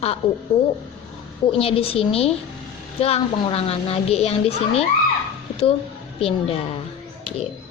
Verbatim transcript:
A, U, U, U-nya di sini hilang pengurangan. Nah, G yang di sini itu pindah. Gitu.